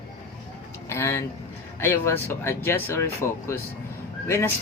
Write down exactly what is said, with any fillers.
And I have also adjust or refocus. When